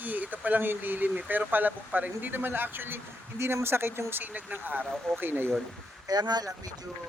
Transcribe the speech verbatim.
ito pa lang yung lilim eh, pero palabok pa rin. Hindi naman actually, hindi naman sakit yung sinag ng araw, okay na yon. Kaya nga lang medyo